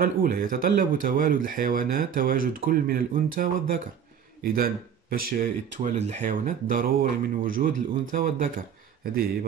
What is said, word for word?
الأولى: يتطلب توالد الحيوانات تواجد كل من الأنثى والذكر. إذن باش يتوالد الحيوانات ضروري من وجود الأنثى والذكر. هذه